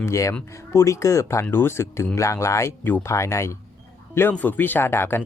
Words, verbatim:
แย้มผู้ที่เกิดพลันรู้สึกถึงลางร้ายอยู่ภายในเริ่มฝึกวิชาดาบกัน